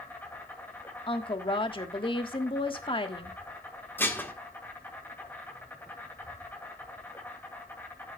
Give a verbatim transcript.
Uncle Roger believes in boys fighting.